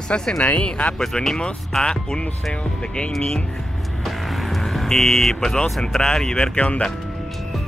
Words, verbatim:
¿Qué hacen ahí? Ah, pues venimos a un museo de gaming y pues vamos a entrar y ver qué onda.